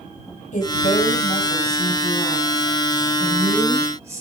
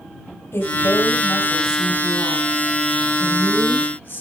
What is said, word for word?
If those muscles seem to relax, the knee